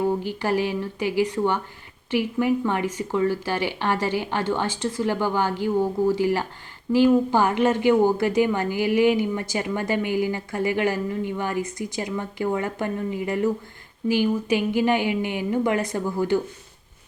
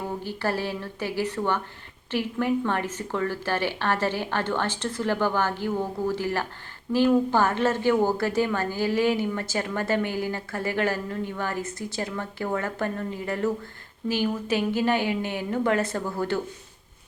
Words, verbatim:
ಹೋಗಿ ಕಲೆಯನ್ನು ತೆಗೆಸುವ ಟ್ರೀಟ್ಮೆಂಟ್ ಮಾಡಿಸಿಕೊಳ್ಳುತ್ತಾರೆ. ಆದರೆ ಅದು ಅಷ್ಟು ಸುಲಭವಾಗಿ ಹೋಗುವುದಿಲ್ಲ. ನೀವು ಪಾರ್ಲರ್ಗೆ ಹೋಗದೆ ಮನೆಯಲ್ಲೇ ನಿಮ್ಮ ಚರ್ಮದ ಮೇಲಿನ ಕಲೆಗಳನ್ನು ನಿವಾರಿಸಿ ಚರ್ಮಕ್ಕೆ ಹೊಳಪನ್ನು ನೀಡಲು ನೀವು ತೆಂಗಿನ ಎಣ್ಣೆಯನ್ನು ಬಳಸಬಹುದು.